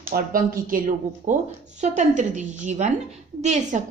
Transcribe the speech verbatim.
और बंकी के लोगों को स्वतंत्र जीवन दे सकूं।